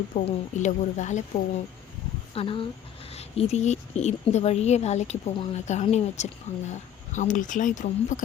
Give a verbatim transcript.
போவோம், இல்லை ஒரு வேலை போவோம். ஆனால் இது இந்த வழியே வேலைக்கு போவாங்க, காரணம் வச்சுருப்பாங்க. அவங்களுக்குலாம் இது ரொம்ப